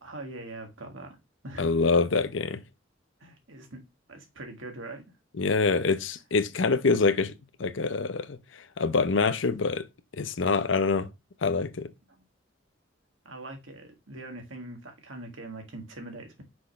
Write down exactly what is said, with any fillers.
Oh yeah, yeah, I've got that. I love that game. Isn't that's pretty good, right? Yeah, it's it kind of feels like a like a a button masher, but it's not. I don't know. I liked it. I like it. The only thing that kind of game like intimidates me.